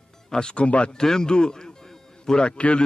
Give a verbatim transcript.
mas combatendo por aqueles